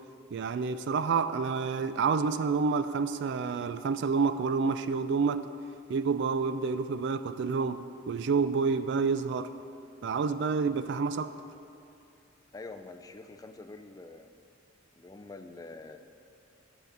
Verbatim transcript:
يعني بصراحة أنا عاوز مثلا اللي هم الخمسة الخمسة اللي هم الكبار اللي هم الشيوخ دومت يجوا بقى ويبدأ يلوفي بقى يقاتلهم، والجو بوي بقى يظهر، فعاوز بقى يبقى في حماس أكتر. ايوه، هم الشيوخ الخمسه دول اللي هم ال-